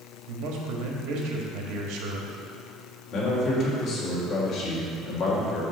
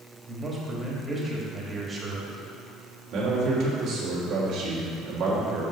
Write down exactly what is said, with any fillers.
You must prevent mischief, my dear sir. Then Arthur took the sword by the sheath, and wound her